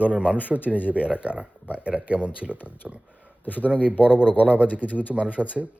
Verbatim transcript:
দলের মানুষও চিনে যাবে এরা কারা বা এরা কেমন ছিল তাদের জন্য। তো সুতরাং এই বড় বড় গলাবাজি কিছু কিছু মানুষ আছে